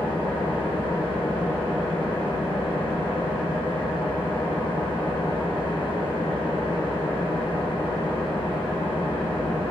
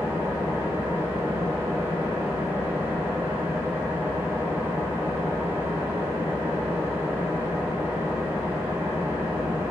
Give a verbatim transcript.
(no speech)